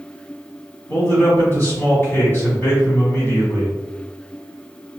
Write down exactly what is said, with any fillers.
Mold it up into small cakes and bake them immediately.